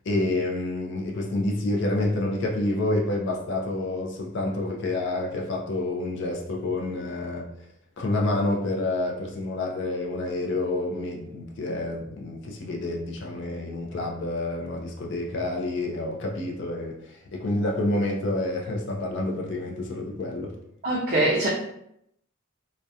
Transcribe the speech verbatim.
E, e questi indizi io chiaramente non li capivo e poi è bastato soltanto che ha, che ha fatto un gesto con, eh, con la mano per, per simulare un aereo me- che, che si vede diciamo in un club, in una discoteca lì, e ho capito e, e quindi da quel momento eh, sta parlando praticamente solo di quello. Ok, cioè